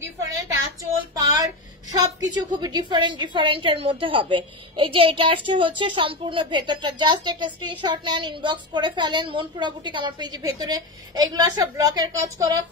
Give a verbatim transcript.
Different আঁচল পাড় সবকিছু খুবই ডিফারেন্ট ডিফারেন্টের মধ্যে হবে। এই যে এটা আসছে হচ্ছে সম্পূর্ণ ভেতরটা, জাস্ট একটা স্ক্রিনশট নেন, ইনবক্স করে ফেলেন। মনপুরা বুটিক আমার পেজে ভেতরে এগুলো সব ব্লকের কাজ করা,